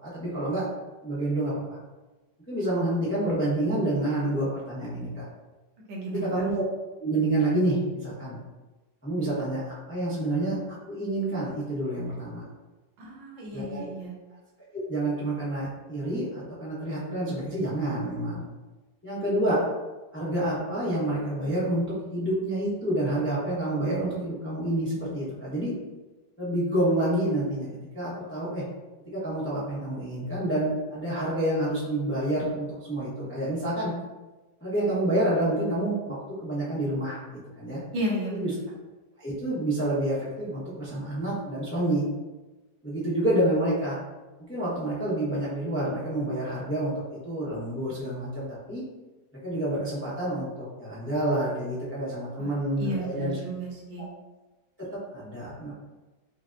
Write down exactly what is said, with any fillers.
Pak, tapi kalau enggak bagian dua nggak apa-apa. Mungkin bisa menghentikan perbandingan dengan dua pertanyaan ini, Kak. Oke, Ketika gimana, Kak? kamu membandingkan lagi nih, misalkan, kamu bisa tanya, apa yang sebenarnya aku inginkan? Itu dulu yang pertama. Ah, iya iya Jangan iya. jangan cuma karena iri atau karena terlihat keren, sebaiknya sih jangan memang. Yang kedua, harga apa yang mereka bayar untuk hidupnya itu dan harga apa yang kamu bayar untuk hidup kamu ini, seperti itu, Kak. Jadi lebih gong lagi nantinya ketika aku tahu eh, ketika kamu tahu apa yang kamu inginkan dan ada harga yang harus dibayar untuk semua itu. Kayak misalkan harga yang kamu bayar adalah mungkin kamu waktu kebanyakan di rumah gitu kan ya. Iya iya, Itu bisa betul. nah itu bisa lebih efektif untuk bersama anak dan suami. Begitu juga dengan mereka. Mungkin waktu mereka lebih banyak di luar, mereka membayar harga untuk itu lembur segala macam, tapi mereka juga berkesempatan untuk jalan-jalan kayak gitu kan ya sama teman, Iya, kayak dan benar juga sih. tetap ada.